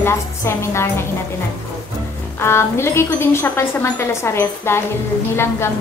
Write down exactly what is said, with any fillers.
last seminar na inatinan ko. Um, nilagay ko din siya pansamantala sa ref dahil nilanggam